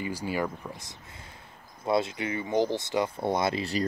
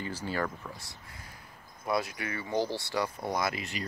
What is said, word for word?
using the ArborPress. Allows you to do mobile stuff a lot easier.